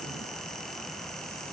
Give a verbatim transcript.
(no speech)